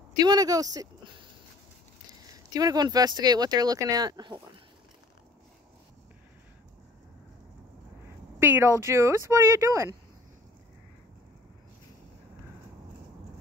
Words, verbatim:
Do you want to go sit? Do you want to go investigate what they're looking at? Hold on. Beetlejuice, what are you doing?